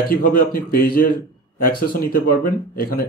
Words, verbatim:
একইভাবে আপনি পেজের অ্যাক্সেসও নিতে পারবেন। এখানে